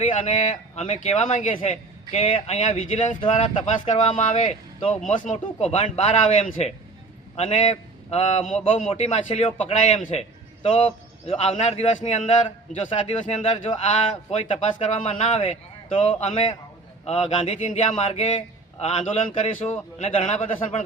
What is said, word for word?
અને અમે કહેવા માંગીએ છીએ કે અહીંયા વિજિલન્સ દ્વારા તપાસ કરવામાં આવે તો મોસ્ટ મોટું કૌભાંડ બહાર આવે એમ છે અને બહુ મોટી માછલીઓ પકડાય એમ છે. તો આવનાર દિવસની અંદર જો સાત દિવસની અંદર જો આ કોઈ તપાસ કરવામાં ના આવે તો અમે ગાંધી ચિંધ્યા માર્ગે આંદોલન કરીશું અને ધરણા પ્રદર્શન પણ